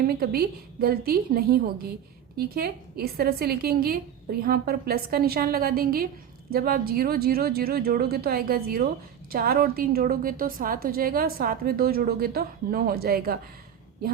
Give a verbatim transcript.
में कभी गलती नहीं होगी। ठीक है, इस तरह से लिखेंगे और यहाँ पर प्लस का निशान लगा देंगे। जब आप जीरो जीरो जीरो जोड़ोगे तो आएगा ज़ीरो, चार और तीन जोड़ोगे तो सात हो जाएगा, सात में दो जोड़ोगे तो नौ हो जाएगा।